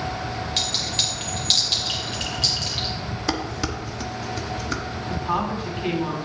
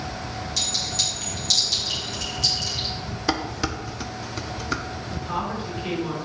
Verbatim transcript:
Top as you came on.